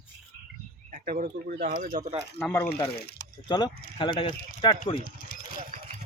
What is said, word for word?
একটা করে কুরকুরি দেওয়া হবে, যতটা নাম্বার বলতে পারবে। চলো খেলাটাকে স্টার্ট করি।